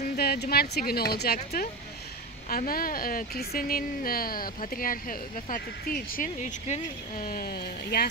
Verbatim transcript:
Cumartesi günü olacaktı. Ama e, kilisenin e, patriarkı vefat ettiği için üç gün e, yas